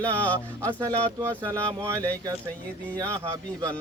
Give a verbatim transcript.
আসসালাতু ওয়াসসালামু আলাইকা সাইয়্যিদি ইয়া হাবিবাল্লাহ।